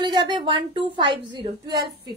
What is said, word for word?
চলে যাবে one two five zero twelve